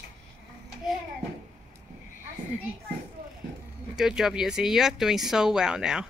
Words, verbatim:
Good job, Yizzy. You're doing so well now.